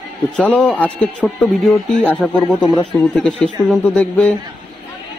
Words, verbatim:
তো চলো আজকের ছোট্ট ভিডিওটি আশা করব তোমরা শুরু থেকে শেষ পর্যন্ত দেখবে।